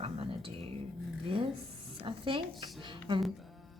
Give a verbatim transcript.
I'm gonna do this, I think, and